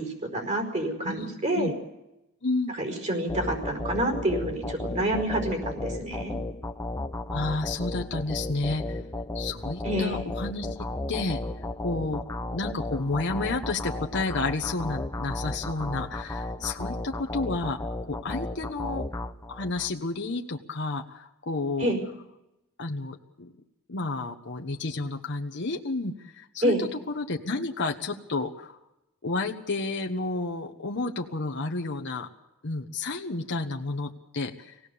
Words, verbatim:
いい人だなっていう感じで、うん。なんか一緒にいたかったのかなっていう風にちょっと悩み始めたんですね。ああ、そうだったんですね。そういっえたおえ。話って、こう、なんかこう、もやもやとして答えがありそうな、なさそうな、そういったことは、こう、相手の話しぶりとか、こう、ええ。あの、まあ、こう、日常の感じ、うん、そういったとええ。ころで何かちょっとお相手も思うところがあるような、うん、サインみたいなものって